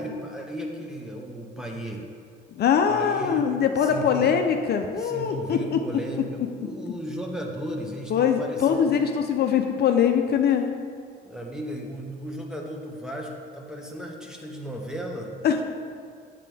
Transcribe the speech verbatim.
E aquele, o Paier? Ah, depois da polêmica. Se envolveu em polêmica. Os jogadores, eles pois, estão todos eles estão se envolvendo com polêmica, né? Amiga, o, o jogador do Vasco tá parecendo artista de novela.